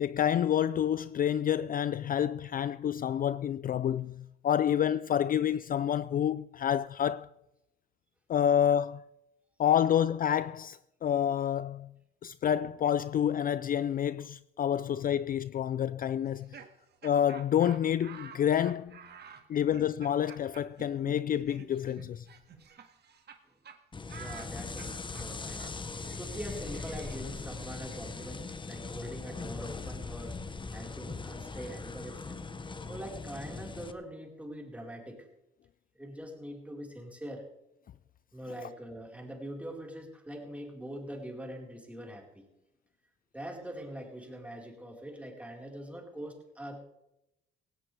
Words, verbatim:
a kind word to stranger and help hand to someone in trouble, or even forgiving someone who has hurt. uh, all those acts uh, spread positive energy and makes our society stronger. Kindness uh, don't need grand, even the smallest effort can make a big differences. Yeah, that's a beautiful point. Could be as simple as giving someone a compliment, like holding a door open or helping a stray animal itself. So, like kindness does not need to be dramatic. It just need to be sincere. You know, like, uh, and the beauty of it is like make both the giver and receiver happy. That's the thing, like, which the magic of it. Like, kindness does not cost a